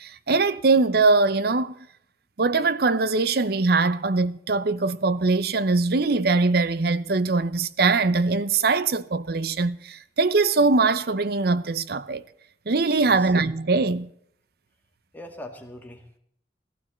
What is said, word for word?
And I think the, you know, whatever conversation we had on the topic of population is really very, very helpful to understand the insights of population. Thank you so much for bringing up this topic. Really have a Yes. nice day. Yes, absolutely.